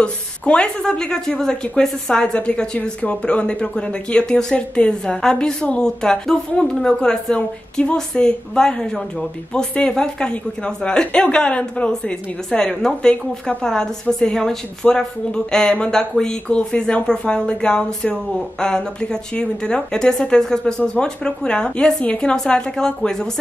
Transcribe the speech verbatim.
Com esses aplicativos aqui, com esses sites, aplicativos que eu andei procurando aqui, eu tenho certeza absoluta, do fundo do meu coração, que você vai arranjar um job. Você vai ficar rico aqui na Austrália. Eu garanto pra vocês, amigos, sério, não tem como ficar parado se você realmente for a fundo, é, mandar currículo, fizer um profile legal no seu uh, no aplicativo, entendeu? Eu tenho certeza que as pessoas vão te procurar. E assim, aqui na Austrália tem aquela coisa, você